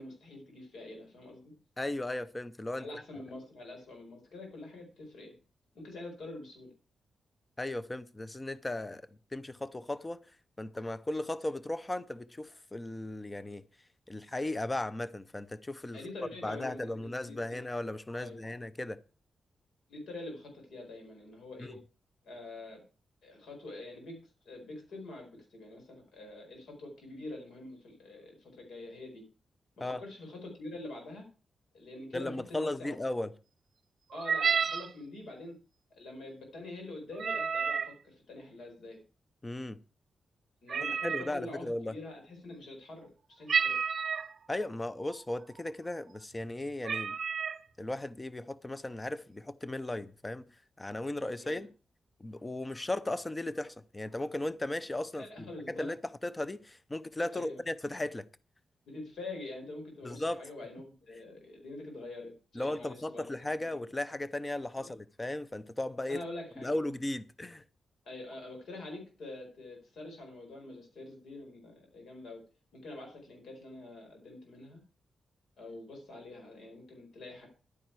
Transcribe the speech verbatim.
مستحيل تجيب فيها ايه ده، فاهم قصدي؟ ايوه ايوه فهمت، اللي هو هل انت. احسن من مصر، هل اسوأ من مصر، كده كل حاجه بتفرق يعني. ممكن ساعتها تقرر بسهوله. ايوه فهمت، ده اساس ان انت تمشي خطوه خطوه. فانت مع كل خطوه بتروحها انت بتشوف ال... يعني الحقيقه بقى عامه، فانت تشوف هي دي الخطوه اللي طريقه بعدها عموما هتبقى اللي اللي مناسبه هنا ولا مش مناسبه هنا كده. دي الطريقه اللي بيخطط ليها دايما، ان هو ايه، مم. آه خطوه يعني بيج بيج ستيب مع بيج ستيب. يعني مثلا آه ايه الخطوه الكبيره المهمه في ال- آه، الفتره الجايه، هي دي. ما اه، فكرش في الخطوه الكبيره اللي بعدها، لان غير كده لما بحس ان انا تخلص دي سرحت. الاول. اه لا، اخلص من دي بعدين، لما يبقى التانية هي اللي قدامي ابدا بقى افكر في التانية احلها ازاي. امم. انما ما تحطش حلو ده خطوه على فكره عمق والله. كبيره، هتحس انك مش هتتحرك، مستحيل تتحرك اصلا. ايوه، ما بص هو انت كده كده، بس يعني ايه يعني، الواحد ايه بيحط مثلا، عارف، بيحط مين لاين، فاهم، عناوين مم. رئيسيه. ب- ومش شرط اصلا دي اللي تحصل، يعني انت ممكن وانت ماشي اصلا في الحاجات اللي انت بالظبط. حاططها دي ممكن تلاقي طرق ايوه، تانية اتفتحت لك. بتتفاجئ يعني. انت ممكن تبقى باصص في حاجه بالظبط. وبعدين هوب، آه، دنيتك اتغيرت بشكل لو انت معين مخطط صغير. لحاجه وتلاقي حاجه تانية اللي حصلت، فاهم، فانت تقعد بقى بس ايه انا تخطط هقول لك من اول حاجه. وجديد. ايوه، أه، بقترح عليك ت- ت- تسرش على موضوع الماجستيرز دي، لأن هي جامده قوي. ممكن ابعت لك لينكات اللي انا قدمت منها، او بص عليها يعني، ممكن تلاقي حاجه